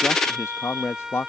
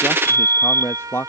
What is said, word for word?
struck, his comrades flocked